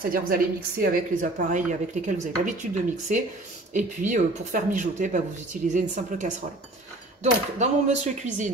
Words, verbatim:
C'est-à-dire vous allez mixer avec les appareils avec lesquels vous avez l'habitude de mixer. Et puis, euh, pour faire mijoter, bah, vous utilisez une simple casserole. Donc, dans mon monsieur cuisine,